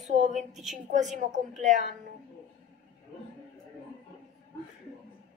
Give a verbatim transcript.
il suo venticinquesimo compleanno.